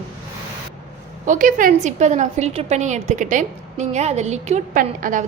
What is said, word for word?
Okay friends, இப்போ அதை நான் ஃபில்ட்ரு பண்ணி எடுத்துக்கிட்டேன். நீங்கள் அதை லிக்யூட் பண்ணி, அதாவது